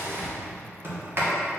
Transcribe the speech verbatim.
(no speech)